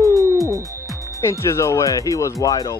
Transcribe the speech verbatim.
Inches away. He was wide open.